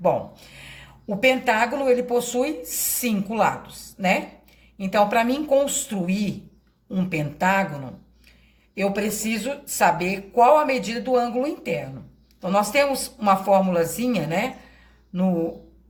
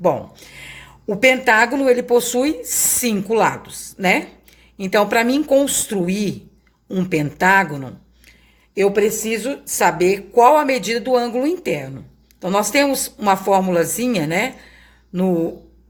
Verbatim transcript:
Bom, o pentágono, ele possui cinco lados, né? Então, para mim construir um pentágono, eu preciso saber qual a medida do ângulo interno. Então, nós temos uma formulazinha, né, no